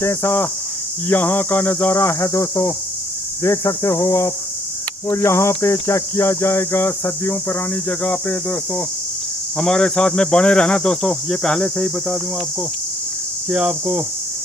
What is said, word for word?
कैसा यहाँ का नज़ारा है दोस्तों, देख सकते हो आप। और यहाँ पे चेक किया जाएगा सदियों पुरानी जगह पे दोस्तों। हमारे साथ में बने रहना दोस्तों। ये पहले से ही बता दूँ आपको कि आपको